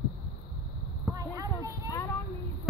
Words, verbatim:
Add on me.